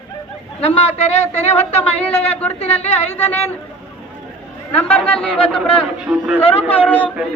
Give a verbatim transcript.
ನಮ್ಮ ತೆರೆ ತೆರೆ ಹೊತ್ತ ಮಹಿಳೆಯ ಗುರುತಿನಲ್ಲಿ ಐದನೇ ನಂಬರ್ನಲ್ಲಿ ಇವತ್ತು ಸ್ವರೂಪ್ ಅವರು